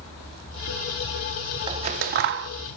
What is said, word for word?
(no speech)